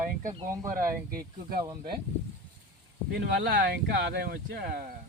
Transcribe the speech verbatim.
ఇంకా గోంగూర ఇంకా ఎక్కువగా ఉంది, దీనివల్ల ఇంకా ఆదాయం వచ్చే